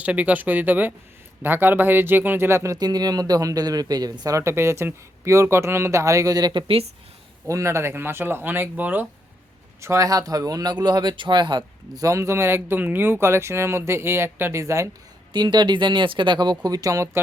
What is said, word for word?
বিকাশ করে দিতে হবে। ঢাকার বাইরে যে কোনো জেলায় আপনারা তিন দিনের মধ্যে হোম ডেলিভারি পেয়ে যাবেন। সালোয়ারটা পেয়ে যাচ্ছেন পিওর কটনের মধ্যে আড়াই গজের একটা পিস। ওড়নাটা দেখেন মাশাআল্লাহ অনেক বড়, ছয় হাত হবে, ওড়নাগুলো হবে ছয় হাত। জমজমের একদম নিউ কালেকশনের মধ্যে এই একটা ডিজাইন, তিনটা ডিজাইনই আজকে দেখাবো, খুবই চমৎকার।